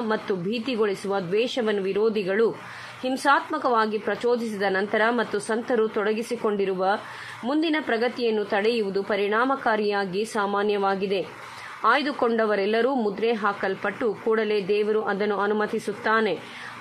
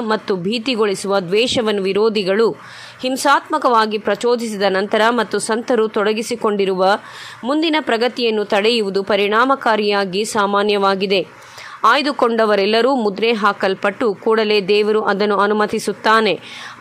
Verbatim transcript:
ಮತ್ತು ಭೀತಿಗೊಳಿಸುವ ದ್ವೇಷವನ್ನು ವಿರೋಧಿಗಳು ಹಿಂಸಾತ್ಮಕವಾಗಿ ಪ್ರಚೋದಿಸಿದ ನಂತರ ಮತ್ತು ಸಂತರು ತೊಡಗಿಸಿಕೊಂಡಿರುವ ಮುಂದಿನ ಪ್ರಗತಿಯನ್ನು ತಡೆಯುವುದು ಪರಿಣಾಮಕಾರಿಯಾಗಿ ಸಾಮಾನ್ಯವಾಗಿದೆ. ಆಯ್ದುಕೊಂಡವರೆಲ್ಲರೂ ಮುದ್ರೆ ಹಾಕಲ್ಪಟ್ಟು ಕೂಡಲೇ ದೇವರು ಅದನ್ನು ಅನುಮತಿಸುತ್ತಾನೆ.